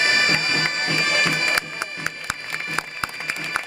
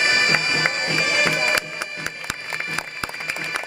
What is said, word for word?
(no speech)